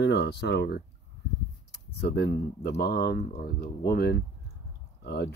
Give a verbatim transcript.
No, no, it's not over. So then the mom or the woman uh,